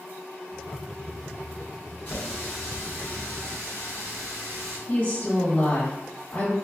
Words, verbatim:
He is still alive. I will